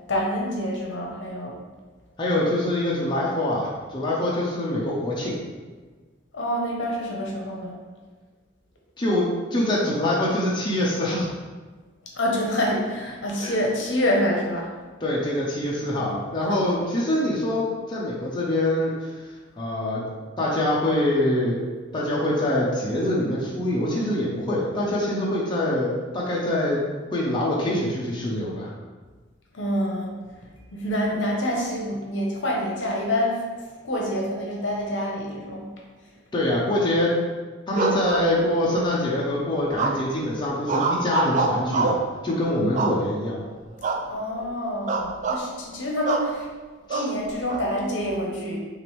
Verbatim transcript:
感恩节是吗？还有还有就是一个 July Fourth 啊，July Fourth 就是美国国庆。哦，那边是什么时候呢？就就在 July Fourth， 就是七月四号。啊，真的啊，七月七月份是吧？对，这个七月四号。然后其实你说在美国这边，呃，大家会大家会在节日里面出游，其实也不会，大家其实会在大概在会拿 vacation 出去出游的。嗯，拿拿假期年换年假，一般过节可能就待在家里这种。对呀、过节他们在过圣诞节和过感恩节，基本上都是一家人团聚的，就跟我们过年一样。哦，那是其实他们一年之中感恩节也会聚。